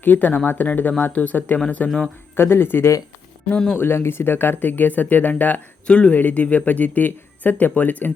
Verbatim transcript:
ಕೀರ್ತನ ಮಾತನಾಡಿದ ಮಾತು ಸತ್ಯ ಮನಸ್ಸನ್ನು ಕದಲಿಸಿದೆ. ಕಾನೂನು ಉಲ್ಲಂಘಿಸಿದ ಕಾರ್ತಿಕ್ಗೆ ಸತ್ಯದಂಡ, ಸುಳ್ಳು ಹೇಳಿ ದಿವ್ಯ ಫಜೀತಿ. ಸತ್ಯ ಪೊಲೀಸ್